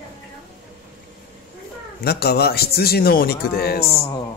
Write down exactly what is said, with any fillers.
中は羊のお肉です。